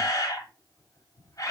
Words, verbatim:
(no speech)